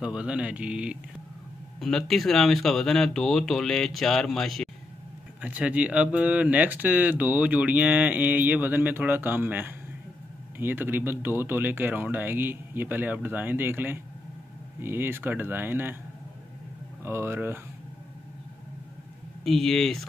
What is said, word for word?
का वज़न है जी उनतीस ग्राम इसका वज़न है। दो तोले चार माशे। अच्छा जी, अब नेक्स्ट दो जोड़ियाँ हैं, ये वज़न में थोड़ा कम है, ये तकरीबन दो तोले के अराउंड आएगी। ये पहले आप डिज़ाइन देख लें, ये इसका डिज़ाइन है और ये इसका